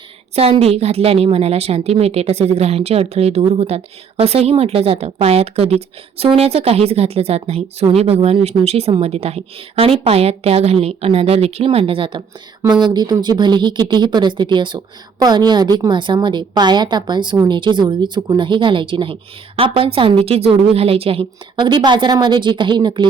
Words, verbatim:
चांदी घातल्याने मनाला शांती मिळते, तसेच ग्रहांचे अडथळे दूर होतात असंही म्हटलं जातं. पायात कधीच सोन्याचं काहीच घातलं जात नाही. सोने भगवान विष्णूशी संबंधित आहे आणि पायात त्या घालणे अनादर देखील मानलं जातं. मग अगदी तुमची भलेही कितीही परिस्थिती असो, पण या अधिक मासामध्ये पायात आपण सोन्याची जोडवी चुकूनही घालायची नाही. आपण चांदीची जोडवी घालायची आहे. अगदी बाजारामध्ये जी काही नकली